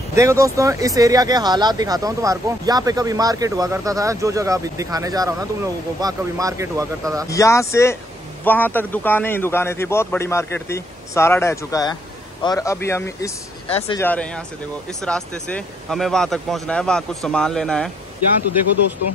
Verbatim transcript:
देखो दोस्तों, इस एरिया के हालात दिखाता हूँ तुम्हारे को। यहाँ पे कभी मार्केट हुआ करता था, जो जगह अभी दिखाने जा रहा हूँ ना तुम लोगों को, वहाँ कभी मार्केट हुआ करता था। यहाँ से वहां तक दुकानें ही दुकानें थी, बहुत बड़ी मार्केट थी, सारा ढह चुका है। और अभी हम इस ऐसे जा रहे हैं, यहाँ से देखो इस रास्ते से हमें वहां तक पहुंचना है, वहां कुछ सामान लेना है। यहाँ तो देखो दोस्तों